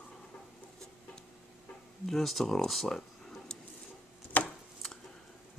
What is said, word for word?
Just a little slit.